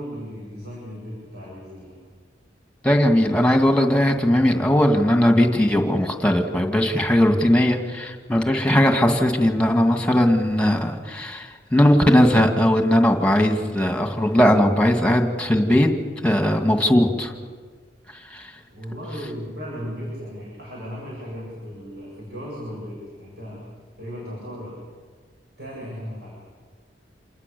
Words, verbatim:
ده جميل. انا عايز اقول لك ده اهتمامي الاول، ان انا بيتي يبقى مختلف، ما يبقاش في حاجه روتينيه، ما يبقاش في حاجه تحسسني ان انا مثلا ان انا ممكن ازهق، او ان انا ابقى عايز اخرج. لا، انا ابقى عايز قاعد في البيت آه، مبسوط.